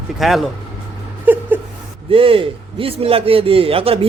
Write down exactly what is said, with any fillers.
তুই খায়ালো দে বিসমিল্লাহ কইয়া দে একবার